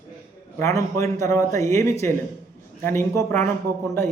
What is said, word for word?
ప్రాణం పోయిన తర్వాత ఏమీ చేయలేము. కానీ ఇంకో ప్రాణం పోకుండా